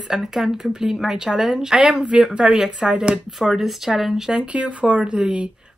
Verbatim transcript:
and can complete my challenge. I am very excited for this challenge. Thank you for the